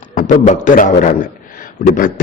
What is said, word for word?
அப்ப பக்தர் ஆகிறாங்க. அப்படி பக்தர்